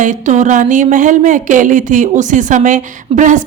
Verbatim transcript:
तो रानी महल में अकेली थी। उसी समय बृहस्पति